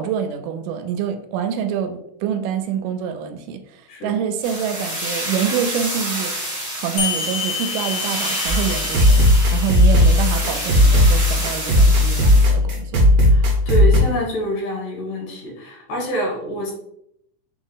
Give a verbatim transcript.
住了你的工作，你就完全就不用担心工作的问题。但是现在感觉研究生毕业好像也都是一抓一大把全是研究生，然后你也没办法保证你能够找到一个很低的工作。对，现在就是这样的一个问题。而且我